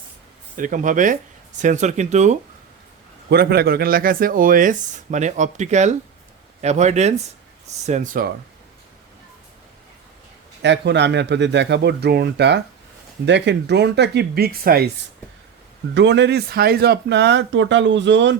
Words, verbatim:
এরকমভাবে সেন্সর কিন্তু ঘোরাফেরা করে। এখানে লেখা আছে ওএস মানে অপটিক্যাল অ্যাভয়েডেন্স সেন্সর। এখন আমি আপনাদের দেখাবো ড্রোনটা। দেখেন ড্রোনটা কি বিগ সাইজ। ড্রোনেরই সাইজ আপনার টোটাল ওজন